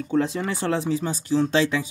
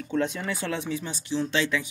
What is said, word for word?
articulaciones son las mismas que un Titan